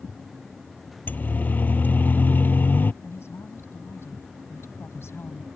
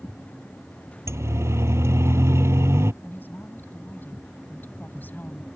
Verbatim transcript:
And his mom was commanded him to drop his helmet.